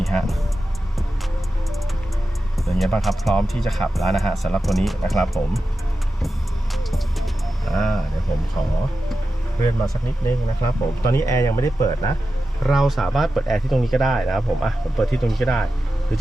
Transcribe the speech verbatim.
นี่ฮะเป็นไงบ้างครับพร้อมที่จะขับแล้วนะฮะสำหรับตัวนี้นะครับผมอ่าเดี๋ยวผมขอเลื่อนมาสักนิดนึงนะครับผมตอนนี้แอร์ยังไม่ได้เปิดนะเราสามารถเปิดแอร์ที่ตรงนี้ก็ได้นะครับผมอ่ะผมเปิดที่ตรงนี้ก็ได้